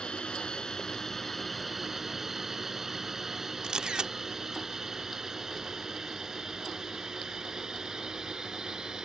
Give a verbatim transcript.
(no speech)